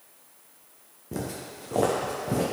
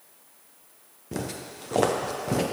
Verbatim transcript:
(no speech)